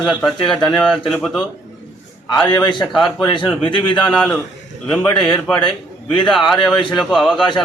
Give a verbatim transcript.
ప్రత్యేక ధన్యవాదాలు తెలుపుతూ ఆర్యవైశ్య కార్పొరేషన్ విధి విధానాలు వెంబడి ఏర్పడై బీద ఆర్యవైశ్యులకు అవకాశాలు